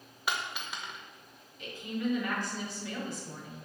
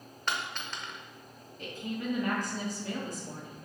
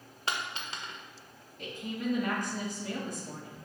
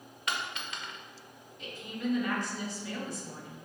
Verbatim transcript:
It came in the Maxineff's mail this morning.